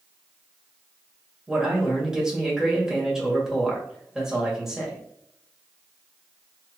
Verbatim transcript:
What I learned gives me a great advantage over Pilar. That's all I can say.